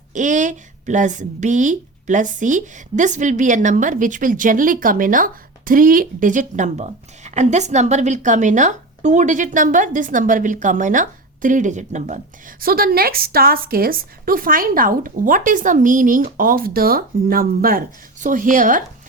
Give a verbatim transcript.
A plus B plus C. This will be a number which will generally come in a three digit number. And this number will come in a two digit number. This number will come in a three digit number. So the next task is to find out what is the meaning of the number. So here